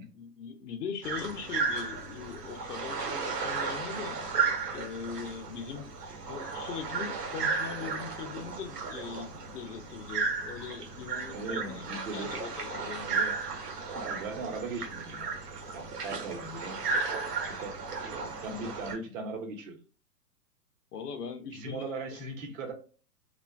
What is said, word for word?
Bir de şöyle bir şey o kadar e, bizim sürekli komşunun yerini bildiğimizi belirtiyor. Öyle güvenlik zaten araba geçmiyor. Ben bir tane iki tane araba geçiyordu. Valla ben bizim aralar sizinki kadar